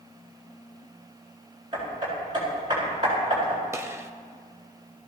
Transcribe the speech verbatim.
(no speech)